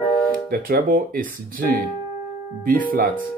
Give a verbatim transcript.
The treble is G, B flat,